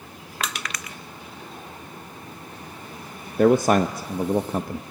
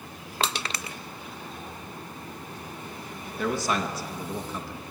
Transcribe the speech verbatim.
There was silence in the little company.